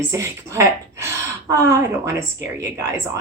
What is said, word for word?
music, but uh, I don't want to scare you guys on